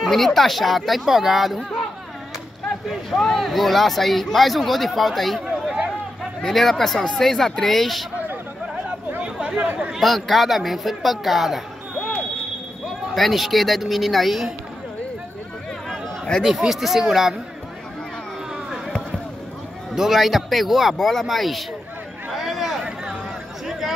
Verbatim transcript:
O menino tá chato, tá empolgado. Golaço aí. Mais um gol de falta aí. Beleza, pessoal? seis a três. Pancada mesmo, foi pancada. Perna esquerda aí do menino aí. É difícil de segurar, viu? Douglas ainda pegou a bola, mas